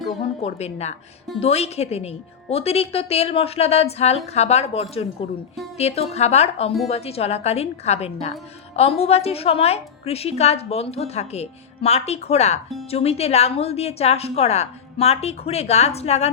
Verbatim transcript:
গ্রহণ করবেন না। দই খেতে নেই। অতিরিক্ত তেল মশলাদার ঝাল খাবার বর্জন করুন। তেতো খাবার অম্বুবাচী চলাকালীন খাবেন না। অম্বুবাচীর সময় কৃষিকাজ বন্ধ থাকে। মাটি খোঁড়া, জমিতে লাঙল দিয়ে চাষ করা, মাটি খুঁড়ে গাছ লাগানো